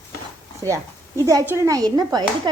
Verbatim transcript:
சரியா? இது ஆக்சுவலி நான் என்ன எதுக்கு